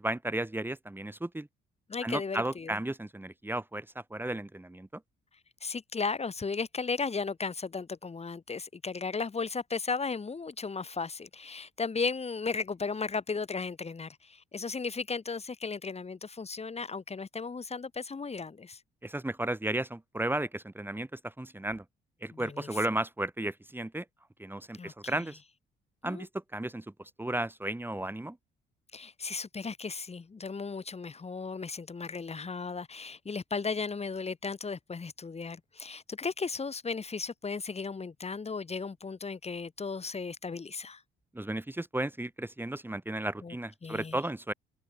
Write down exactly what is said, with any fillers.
va en tareas diarias también es útil. Ay, ¿Ha qué notado divertido. cambios en su energía o fuerza fuera del entrenamiento? Sí, claro, subir escaleras ya no cansa tanto como antes y cargar las bolsas pesadas es mucho más fácil. También me recupero más rápido tras entrenar. Eso significa entonces que el entrenamiento funciona aunque no estemos usando pesas muy grandes. Esas mejoras diarias son prueba de que su entrenamiento está funcionando. El cuerpo se vuelve Buenísimo. más fuerte y eficiente, aunque no usen pesos Ok. grandes. ¿Han Mm, visto cambios en su postura, sueño o ánimo? Si supieras que sí, duermo mucho mejor, me siento más relajada y la espalda ya no me duele tanto después de estudiar. ¿Tú crees que esos beneficios pueden seguir aumentando o llega un punto en que todo se estabiliza? Los beneficios pueden seguir creciendo si mantienen la rutina, sobre todo Ok. en sueño.